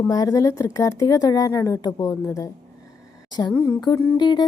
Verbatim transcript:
കുമാരനെല്ലൂർ തൃക്കാർത്തിക തൊഴാനാണ് കേട്ടോ പോകുന്നത്. ശങ്കുണ്ടിട